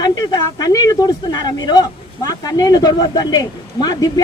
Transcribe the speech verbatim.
అంటే కన్నీళ్లు తుడుస్తున్నారా మీరు? మా కన్నీళ్లు తుడవద్దండి. మా దివ్య